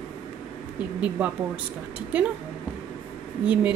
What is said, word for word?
एक डिब्बा पॉट्स का, ठीक है ना। ये मेरे